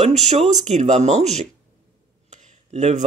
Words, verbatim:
une chose qu'il va manger. Le